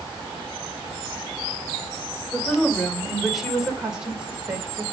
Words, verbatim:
The little room in which she was accustomed to sit was